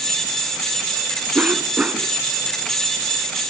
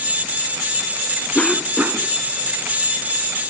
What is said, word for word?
(no speech)